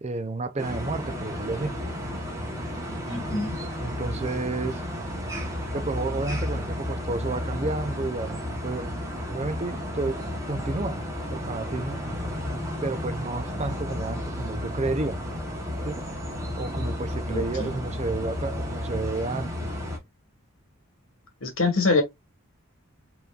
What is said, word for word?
eh, una pena de muerte, por decirlo así. Entonces, pues, pues, obviamente con el tiempo pues, todo se va cambiando, y va, pero obviamente todo continúa el fanatismo, pero pues no es tanto como antes, como yo creería, ¿sí? O como pues se creía, o como se veía, como se veía antes. Es que antes había